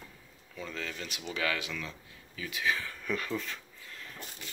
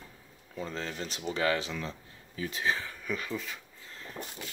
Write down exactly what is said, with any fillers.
one of the invincible guys on the YouTube.